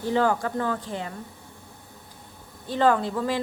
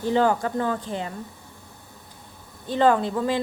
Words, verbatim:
อีหลอกกับนอแขมอีหลอกนี่บ่แม่น